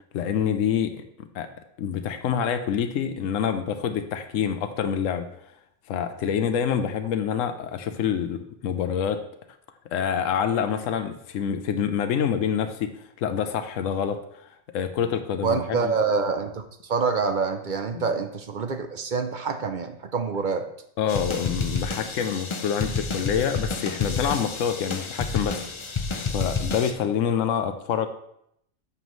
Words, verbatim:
لان دي بتحكم عليا كليتي ان انا باخد التحكيم اكتر من اللعب. فتلاقيني دايما بحب ان انا اشوف المباريات، آه، اعلق مثلا في في ما بيني وما بين نفسي، لا ده صح ده غلط. آه، كرة القدم وانت بحب. انت بتتفرج على انت يعني انت انت شغلتك الاساسيه انت حكم يعني حكم مباريات. اه بحكم المفروض عندي في الكلية، بس احنا بنلعب ماتشات يعني مش بحكم بس. فده بيخليني ان انا اتفرج